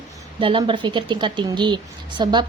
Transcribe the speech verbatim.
dalam berpikir tingkat tinggi. Sebab